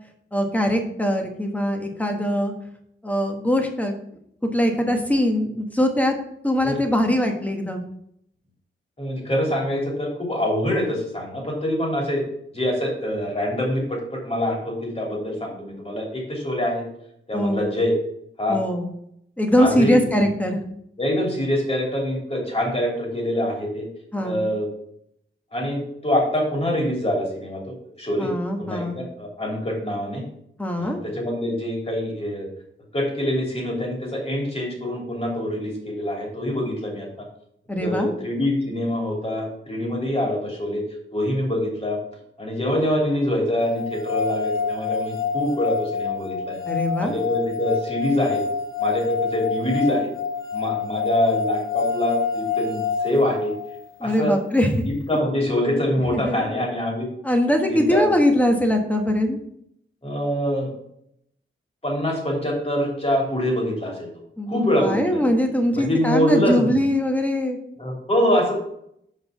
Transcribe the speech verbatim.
अ, character किंवा एखादं अ, गोष्ट, कुठला एखादा सीन जो त्यात तुम्हाला म्हणजे ते भारी वाटले एकदम? म्हणजे खरं सांगायचं तर खूप अवघड आहे तसं सांगणं. पण तरी पण असे जे असं अ, रँडमली पटपट मला आठवतील त्याबद्दल सांगतो मी तुम्हाला. एक तर शोले आहे. त्यामधला हो. जय हा हो. एकदम आजही सीरियस कॅरेक्टर. एकदम सीरियस कॅरेक्टर आणि इतकं छान कॅरेक्टर केलेलं आहे ते. हां. अ, आणि तो आत्ता पुन्हा रिलीज झाला सिनेमा तो शोले हां, पुन्हा हां. एकदा अ, अनकट नावाने. अ, हां. त्याच्यामधले जे काही अ, कट केलेले सीन होते आणि त्याचा एंड चेंज करून पुन्हा तो रिलीज केलेला आहे. तोही बघितला मी आता. अरे वाह! तर थ्री डी सिनेमा होता. थ्री डीमध्येही आला होता शोले. तोही मी बघितला आणि जेव्हा-जेव्हा रिलीज व्हायचा आणि थिएटरला लागायचा तेव्हा-तेव्हा मी खूप वेळा तो सिनेमा बघितलाय. अरे वाह! माझ्याकडे त्याच्या सीडीज आहेत. माझ्याकडे त्याच्या डी-व्ही-डीज आहेत. मा माझ्या लॅपटॉपला ती फिल्म सेव्ह आहे. अरे असं बापरे! इतका म्हणजे शोलेचा मी मोठा फॅन आहे आणि आम्ही अंदाजे किती एकदा वेळा बघितलं असेल आत्तापर्यंत? अ, पन्नास पंच्याहत्तर च्या पुढे बघितला असेल तो. खूप वेळा काय बघितलाय. म्हणजे तुमची म्हणजे ती काय म्हणतात मोजलंच नाही. जुबली वगैरे. अ, हो, हो. असं